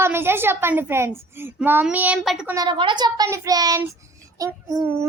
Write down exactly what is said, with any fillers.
Comment చేసి చెప్పండి friends. మా మమ్మీ ఏం పట్టుకున్నారో కూడా చెప్పండి ఫ్రెండ్స్.